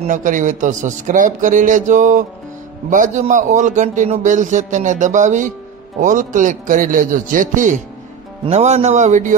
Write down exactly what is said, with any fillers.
ન કરી હોય તો સબસ્ક્રાઇબ કરી લેજો। બાજુમાં ઓલ ઘંટીનું બેલ છે તેને દબાવી ઓલ ક્લિક કરી લેજો, જેથી નવા નવા વિડીયો